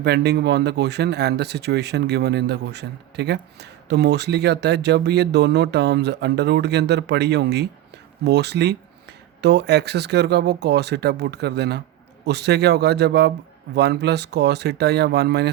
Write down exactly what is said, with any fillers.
Depending upon the question and the situation given in the question, ठीक है। तो mostly क्या होता है, जब ये दोनों टर्म्स अंडर रूट के अंदर पड़ी होंगी मोस्टली, तो एक्स स्क्वायर का वो कॉस थीटा पुट कर देना। उससे क्या होगा, जब आप वन प्लस कॉस थीटा या वन माइनस